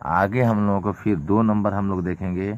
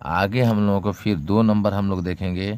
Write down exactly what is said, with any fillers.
आगे हम लोगों को फिर दो नंबर हम लोग देखेंगे